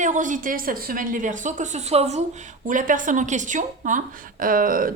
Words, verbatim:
Générosité cette semaine les Verseaux, que ce soit vous ou la personne en question, hein, euh,